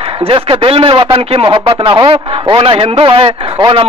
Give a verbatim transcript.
जिसके दिल में वतन की मोहब्बत ना हो वो न हिंदू है, वो न